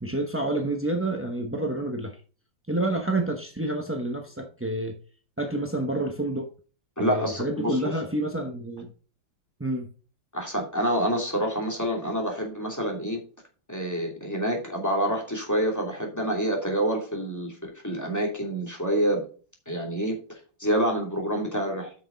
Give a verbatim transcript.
مش هيدفع ولا جنيه زيادة يعني برّه برنامج الأكل، إلا بقى لو حاجة أنت هتشتريها مثلًا لنفسك آآ، أكل مثلًا برّه الفندق، لأ، آآ، الحاجات أصل دي بُص، كلّها بُص في مثلًا إمم. أحسن. أنا أنا الصراحة مثلًا أنا باحب مثلًا إيه، آآ هناك أبقى على راحتي شوية، فباحب أنا إيه أتجول في ال في في الأماكن شوية، يعني إيه زيادة عن الprogram بتاع الرحلة.